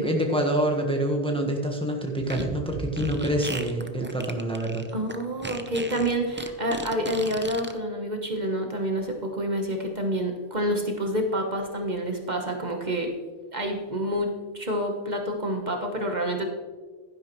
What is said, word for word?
En Ecuador, de Perú, bueno, de estas zonas tropicales, ¿no? Porque aquí no crece el plátano, la verdad. Oh, ok. También ah, hab- había hablado con un amigo chileno también hace poco y me decía que también con los tipos de papas también les pasa como que hay mucho plato con papa, pero realmente